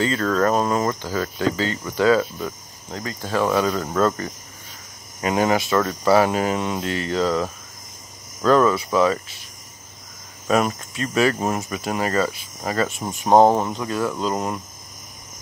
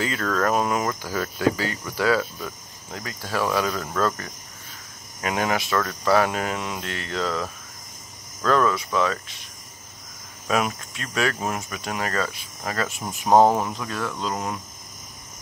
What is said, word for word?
beater. I don't know what the heck they beat with that, but they beat the hell out of it and broke it. And then I started finding the uh, railroad spikes. Found a few big ones, but then they got I got some small ones. Look at that little one.